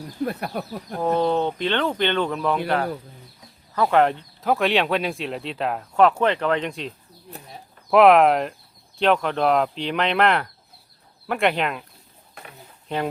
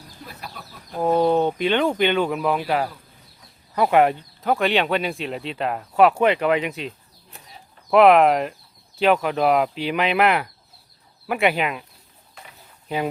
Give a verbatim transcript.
โอ้ปีละลูกปีละลูกกันมองตาเฮาก็เฮาก็เลี้ยงเพิ่นจังซี่แหละติตาคอกข้วยก็ไว้จังซี่พอเกี่ยวข้าวดอปีใหม่มามันก็แห้งแห้ง